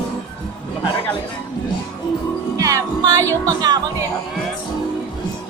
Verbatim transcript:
มาถ่ายด้วยกันเลยแกมายืมปากกาบ้างดิ